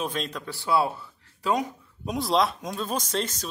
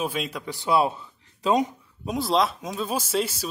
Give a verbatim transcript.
noventa, pessoal. Então, vamos lá, vamos ver vocês. Se